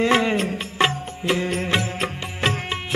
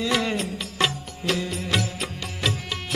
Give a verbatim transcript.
Yeah.